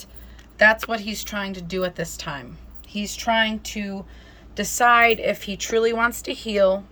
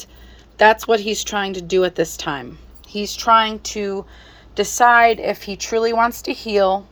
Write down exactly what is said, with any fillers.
That's what he's trying to do at this time. He's trying to decide if he truly wants to heal